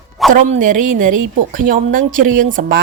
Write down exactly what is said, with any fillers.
ក្រុមនារីនារីពួកខ្ញុំនឹងច្រៀងសម្បា